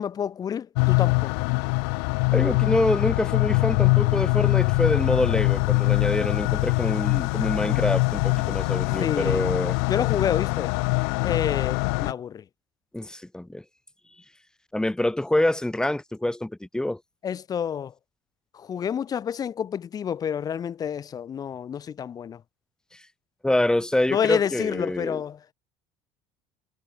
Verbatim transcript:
me puedo cubrir, tú tampoco. Algo que no, nunca fui muy fan tampoco de Fortnite fue del modo Lego, cuando lo añadieron. Lo encontré como un, como un Minecraft un poquito más aburrido, sí, pero... Yo lo jugué, ¿viste? Eh, me aburrí. Sí, también. También, pero tú juegas en rank, tú juegas competitivo. Esto... Jugué muchas veces en competitivo, pero realmente eso, no, no soy tan bueno. Claro, o sea, yo no creo que... No he de decirlo, pero...